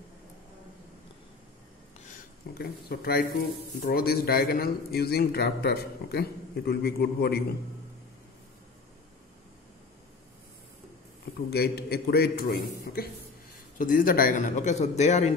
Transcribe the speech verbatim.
Okay, so try to draw this diagonal using drafter. Okay, it will be good for you to get accurate drawing. Okay, so this is the diagonal. Okay, so they are in